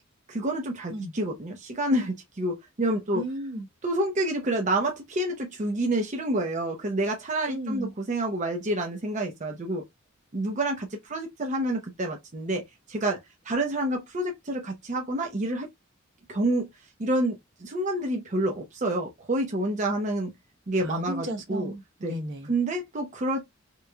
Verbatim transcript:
그거는 좀 잘 음. 지키거든요. 시간을 지키고. 왜냐면 또, 음. 또 성격이 좀 그래요. 남한테 피해는 좀 주기는 싫은 거예요. 그래서 내가 차라리 좀 더 음. 고생하고 말지라는 생각이 있어 가지고 누구랑 같이 프로젝트를 하면은 그때 마치는데 제가 다른 사람과 프로젝트를 같이 하거나 일을 할 경우 이런 순간들이 별로 없어요. 거의 저 혼자 하는 게 아 많아 혼자서? 가지고. 네. 네네. 근데 또 그럴